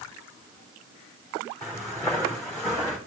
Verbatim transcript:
(no speech)